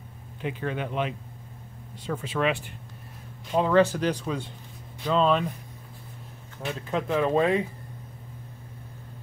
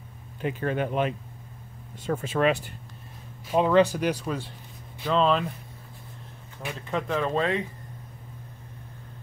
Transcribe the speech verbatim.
take care of that light surface rust. All the rest of this was gone. I had to cut that away.